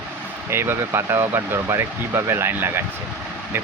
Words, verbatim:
এইভাবে পাতা বাবার দরবারে কীভাবে লাইন লাগাচ্ছে।